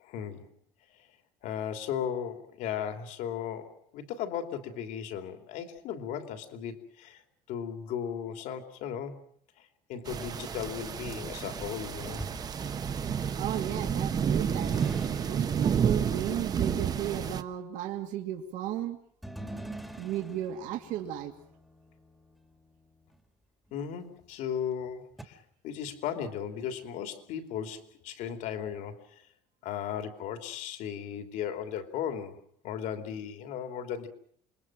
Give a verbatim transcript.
Hmm. Uh, so yeah, so we talk about notification. I kind of want us to get to go some, you know, into digital well-being as a whole. You know, Oh, yes, absolutely. Well-being basically about balancing your phone with your actual life. mm-hmm. So which is funny though because most people's screen time, you know, uh, reports say they are on their phone more than the, you know, more than the,